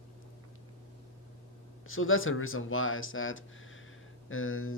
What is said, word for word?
So that's the reason why I said, um,